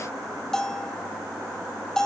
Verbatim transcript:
(no speech)